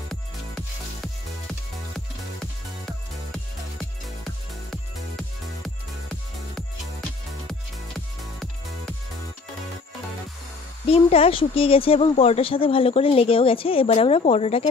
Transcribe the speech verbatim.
ডিমটা শুকিয়ে গেছে এবং পরোটার সাথে ভালো করে লেগেও গেছে। এবার আমরা পরোটাটাকে